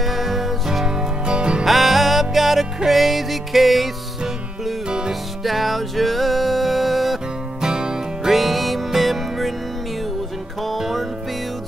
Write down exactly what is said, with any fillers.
I've got a crazy case of blue nostalgia, remembering mules and cornfields